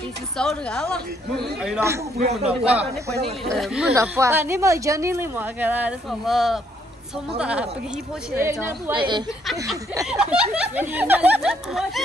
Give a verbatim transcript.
Isso só regala. Aí lá, muito boa. Muito boa. Mas nem mais já nem lembro que era só uma só uma porque hipo chile.